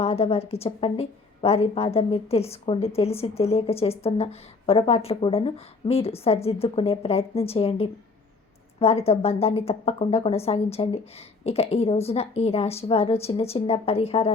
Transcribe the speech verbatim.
బాధ వారికి చెప్పండి. వారి బాధ మీరు తెలుసుకోండి. తెలిసి తెలియక చేస్తున్న పొరపాట్లు కూడాను మీరు సరిదిద్దుకునే ప్రయత్నం చేయండి. వారితో బంధాన్ని తప్పకుండా కొనసాగించండి. ఇక ఈ రోజున ఈ రాశి వారు చిన్న చిన్న పరిహారాలు